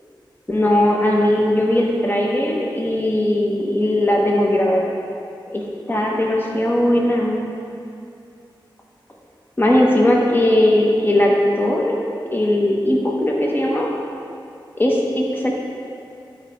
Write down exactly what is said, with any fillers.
No, a mí yo vi el tráiler y, y la tengo que ir a ver. Está demasiado buena. Más encima que, que el actor, el Hipo creo que se llama, es exacto.